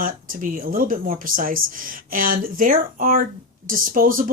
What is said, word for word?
to be a little bit more precise. And there are disposable